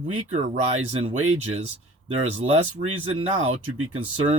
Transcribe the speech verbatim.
weaker rise in wages, there is less reason now to be concerned